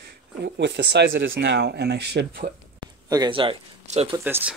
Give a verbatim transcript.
with the size it is now, and I should put... Okay, sorry. So I put this